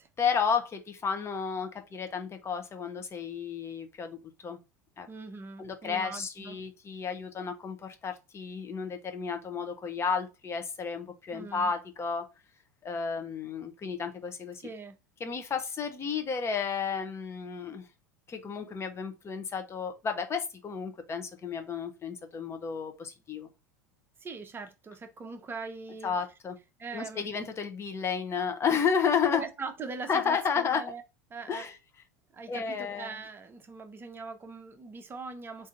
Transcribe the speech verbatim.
Però che ti fanno capire tante cose quando sei più adulto, ecco. Mh-mh, Quando immagino. cresci ti aiutano a comportarti in un determinato modo con gli altri, essere un po' più Mh. empatico, uhm, quindi tante cose così. Sì. Che mi fa sorridere, mhmm, che comunque mi abbia influenzato vabbè questi comunque penso che mi abbiano influenzato in modo positivo. Sì, certo, se comunque hai, Esatto, non sei ehm diventato il villain. Esatto, della situazione. Eh-eh. Hai capito che, Ehm insomma, bisognava com bisogna mos